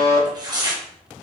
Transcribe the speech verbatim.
(no speech)